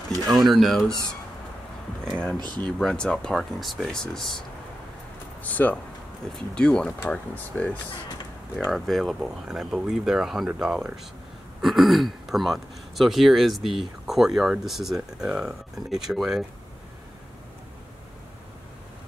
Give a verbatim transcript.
The owner knows, and he rents out parking spaces. So, if you do want a parking space, they are available, and I believe they're one hundred dollars per month. So here is the courtyard. This is a, uh, an H O A.